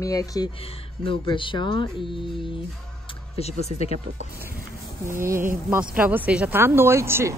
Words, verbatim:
Vim aqui no brechó e vejo vocês daqui a pouco. E mostro pra vocês, já tá à noite.